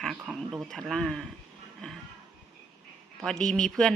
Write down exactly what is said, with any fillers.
ของโรทาร่าพอดีมีเพื่อน